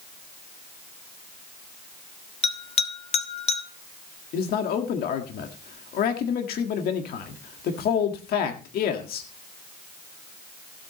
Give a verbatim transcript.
It is not open to argument or academic treatment of any kind. The cold fact is